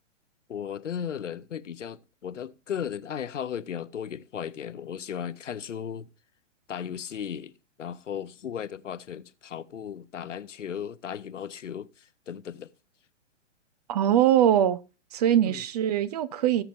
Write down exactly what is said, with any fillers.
我的人会比较，我的个人爱好会比较多元化一点。我喜欢看书、打游戏，然后户外的话就就跑步、打篮球、打羽毛球等等的。哦，所以你嗯，是又可以